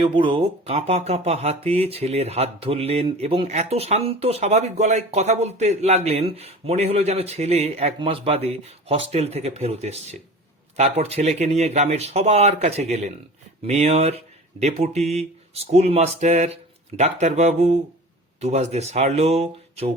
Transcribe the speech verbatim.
বুড়ো কাঁপা কাঁপা হাতে ছেলের হাত ধরলেন এবং এত শান্ত স্বাভাবিক গলায় কথা বলতে লাগলেন মনে হলো যেন ছেলে এক মাস বাদে হস্টেল থেকে ফেরত এসছে। তারপর ছেলেকে নিয়ে গ্রামের সবার কাছে গেলেন। মেয়র, ডেপুটি, স্কুল মাস্টার, ডাক্তারবাবু দুবাজদের সারলো, চৌক